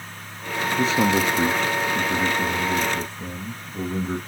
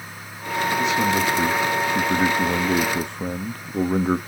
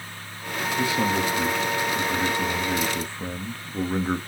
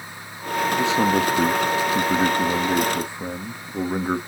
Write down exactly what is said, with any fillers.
This one looks like a computer's doing a little different. We'll render